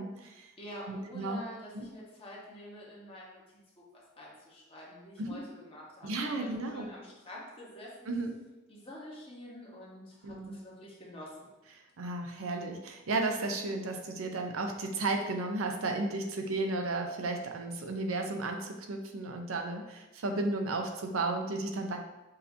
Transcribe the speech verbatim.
Ja, Genau. oder dass ich Mhm. mir Zeit nehme, in mein Notizbuch was reinzuschreiben, wie ich Mhm. heute gemacht habe. Ich Ja, habe heute schön genau. am Strand gesessen, Mhm. die Sonne schien und habe das Mhm. wirklich genossen. Ach, herrlich. Ja, das ist ja schön, dass du dir dann auch die Zeit genommen hast, da in dich zu gehen oder vielleicht ans Universum anzuknüpfen und da 'ne Verbindung aufzubauen, die dich dann